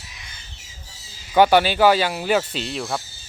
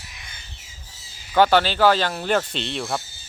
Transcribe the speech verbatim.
ก็ตอนนี้ก็ยังเลือกสีอยู่ครับ